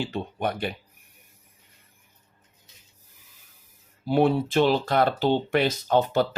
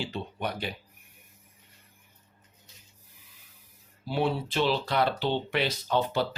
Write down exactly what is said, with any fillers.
itu, wak geng. Muncul kartu Page of Petals.